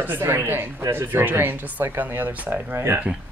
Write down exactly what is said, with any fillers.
That's a drainage. Thing. That's it's a drainage. a drain, just like on the other side, right? Yeah. Okay.